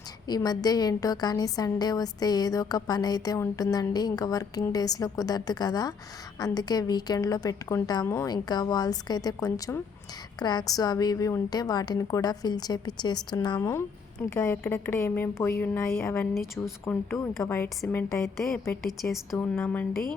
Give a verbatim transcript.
ఈ మధ్య ఏంటో కానీ సండే వస్తే ఏదో ఒక పని అయితే ఉంటుందండి. ఇంకా వర్కింగ్ డేస్లో కుదరదు కదా, అందుకే వీకెండ్లో పెట్టుకుంటాము. ఇంకా వాల్స్కి అయితే కొంచెం క్రాక్స్ అవి ఇవి ఉంటే వాటిని కూడా ఫిల్ చేపిచ్చేస్తున్నాము. ఇంకా ఎక్కడెక్కడ ఏమేమి పోయి ఉన్నాయి అవన్నీ చూసుకుంటూ ఇంకా వైట్ సిమెంట్ అయితే పెట్టించేస్తూ ఉన్నామండి.